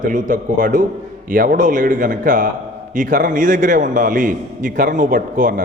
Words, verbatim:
తెలివి తక్కువవాడు ఎవడో లేడు గనక ఈ కర్ర నీ దగ్గరే ఉండాలి, ఈ కర్ర నువ్వు పట్టుకో అన్నారు.